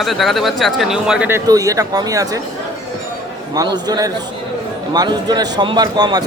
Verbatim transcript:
দেখাতে পাচ্ছি আজকে নিউ মার্কেটে একটু ইয়েটা কমই আছে, মানুষজনের মানুষজনের সম্ভার কম আছে।